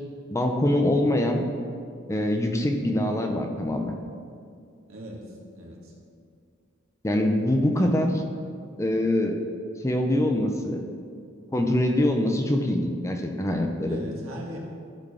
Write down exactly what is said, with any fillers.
balkonu olmayan e, yüksek binalar var tamamen. Evet, evet. Yani bu bu kadar e, şey oluyor olması, kontrol ediyor olması çok ilginç gerçekten hayatları. Evet, her yer.